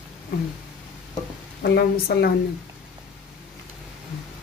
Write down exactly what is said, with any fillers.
اللهم صل على النبي.